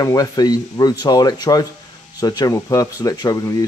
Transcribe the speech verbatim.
F E Rutile electrode, so general purpose electrode we're going to use